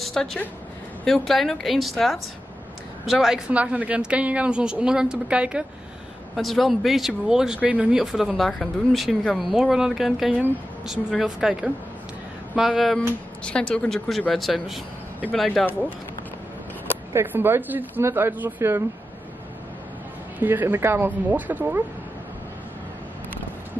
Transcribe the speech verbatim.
Stadje. Heel klein ook, één straat. We zouden eigenlijk vandaag naar de Grand Canyon gaan om zonsondergang te bekijken. Maar het is wel een beetje bewolkt, dus ik weet nog niet of we dat vandaag gaan doen. Misschien gaan we morgen naar de Grand Canyon. Dus we moeten nog even kijken. Maar um, er schijnt er ook een jacuzzi bij te zijn, dus ik ben eigenlijk daarvoor. Kijk, van buiten ziet het er net uit alsof je hier in de kamer vermoord gaat worden.